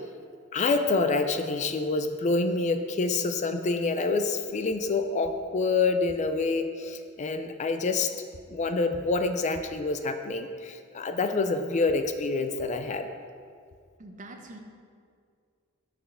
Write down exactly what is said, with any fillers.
I thought actually she was blowing me a kiss or something, and I was feeling so awkward in a way, and I just wondered what exactly was happening. Uh, that was a weird experience that I had. That's